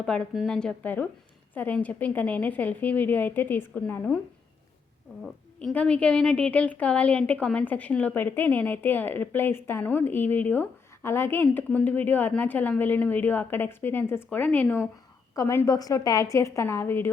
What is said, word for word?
పడుతుందని చెప్పారు. సరే అని చెప్పి ఇంకా నేనే సెల్ఫీ వీడియో అయితే తీసుకున్నాను. ఇంకా మీకు ఏమైనా డీటెయిల్స్ కావాలి అంటే కామెంట్ సెక్షన్లో పెడితే నేనైతే రిప్లై ఇస్తాను ఈ వీడియో. అలాగే ఇంతకుముందు వీడియో అరుణాచలం వెళ్ళిన వీడియో అక్కడ ఎక్స్పీరియన్సెస్ కూడా నేను కామెంట్ బాక్స్లో ట్యాగ్ చేస్తాను ఆ వీడియో.